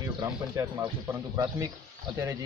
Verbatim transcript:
ગ્રામ પંચાયતમાં આવશે, પરંતુ પ્રાથમિક અત્યારે જે